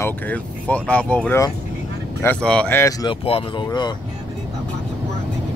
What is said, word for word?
Okay, it's fucked off over there. That's uh Ashley apartments over there.